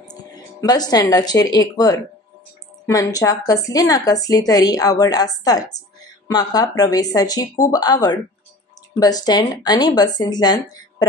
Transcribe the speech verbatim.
बस स्टँडाचेर एक वर मनशाक कसली ना कसली तरी आवड आसताच. म्हाका प्रवेशाची खूब आवड. बस स्टँड आनी बसींतल्यान